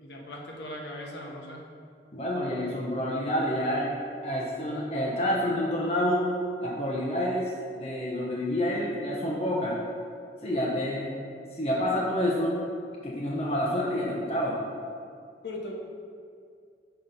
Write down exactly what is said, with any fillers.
Y te aplaste toda la cabeza, no sé. Bueno, eh, son probabilidades, ya a esto- eh, está al frente de un tornado, las probabilidades de donde vivía él ya son pocas. Sí, ya te, si ya pasa todo eso, que tienes una mala suerte, ya te tocaba. Corto.